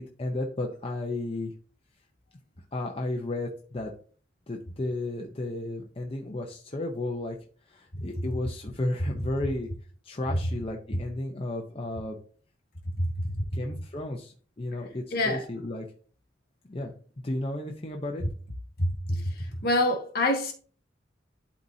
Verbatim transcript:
it ended, but I uh, I read that the, the the ending was terrible. Like it, it was very very trashy. Like the ending of uh, Game of Thrones. You know, it's Yeah. crazy. Like, yeah. Do you know anything about it? Well, I